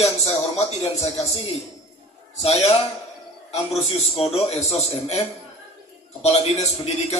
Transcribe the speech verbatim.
Yang saya hormati dan saya kasihi, saya Ambrosius Kodo, Esos M M, Kepala Dinas Pendidikan